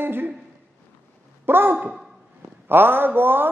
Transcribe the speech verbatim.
Pronto. Agora